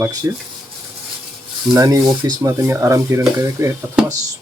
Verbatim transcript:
લાગશે. નાની ઓફિસમાં તમે આરામથી રન કરી શકો અથવા